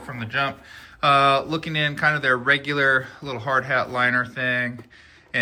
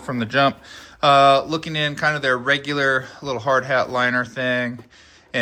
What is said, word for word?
from the jump. Uh, looking in kind of their regular little hard hat liner thing.